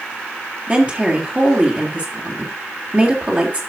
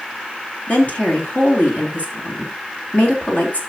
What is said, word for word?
Then Terry, wholly in his element, made a polite